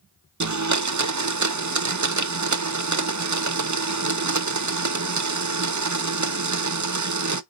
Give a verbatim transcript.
(no speech)